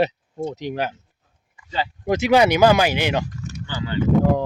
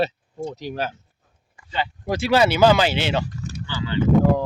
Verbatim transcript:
โอ้ทีมงานโอ้ทีมงานนี่มาใหม่แน่เนาะมาใหม่